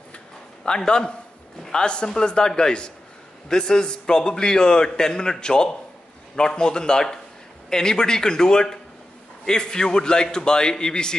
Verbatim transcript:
and done. As simple as that, guys. This is probably a ten minute job, not more than that. Anybody can do it. If you would like to buy E V C